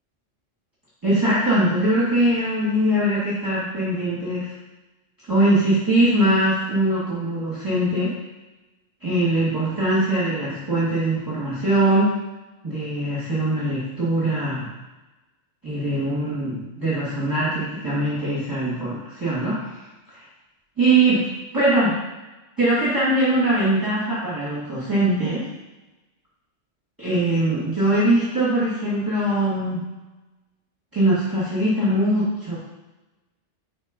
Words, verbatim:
Exacto, entonces yo creo que ahí habría que estar pendientes o insistir más uno como docente en la importancia de las fuentes de información, de hacer una lectura y de un, de razonar críticamente esa información, ¿no? Y bueno, creo que también una ventaja para los docentes, em, yo he visto, por ejemplo, mm, que nos facilita mucho